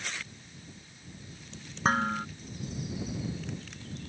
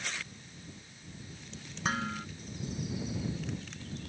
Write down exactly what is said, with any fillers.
(no speech)